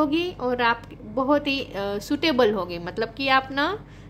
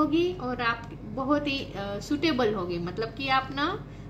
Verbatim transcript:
होगी और आप बहुत ही सूटेबल होगी, मतलब कि आप ना